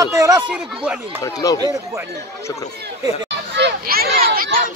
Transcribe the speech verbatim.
راسي يركبوا علينا. بارك الله فيك. يركبوا علينا. شكرا.